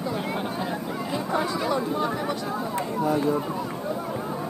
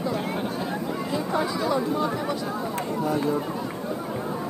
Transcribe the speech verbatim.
Karşıda var. Cuma başladı. Ha gördüm.